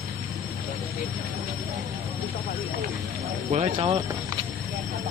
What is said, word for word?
我来找。